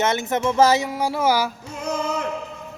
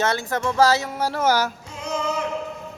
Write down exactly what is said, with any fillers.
Galing sa baba yung ano ah.